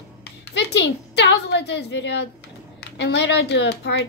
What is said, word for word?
fifteen thousand likes to this video, and later I'll do a part